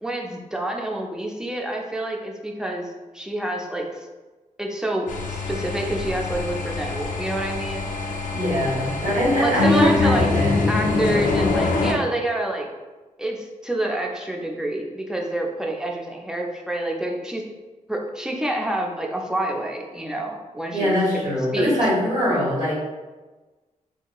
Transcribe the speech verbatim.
when it's done and when we see it, I feel like it's because she has like s- it's so specific because she has to like look presentable. You know what I mean? Yeah, and, and Like I similar to like understand that. actors and like you know they gotta like it's to the extra degree because they're putting as you're saying hairspray like they're she's her, she can't have like a flyaway you know when Yeah, she's that's giving a true. But it's speech. like, girl, like